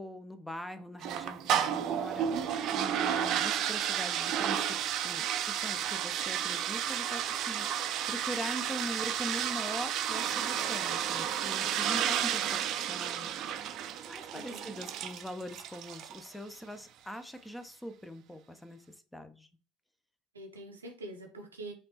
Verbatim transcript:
ou no bairro, na região que você mora, na reciprocidade de princípios que são os que você acredita, ele vai procurar então um grupo menor dessa você, mais parecidas com os valores comuns. Os seus, você acha que já supre um pouco essa necessidade? Eu tenho certeza, porque